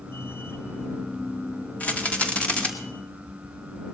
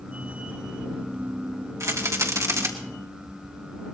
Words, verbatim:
(no speech)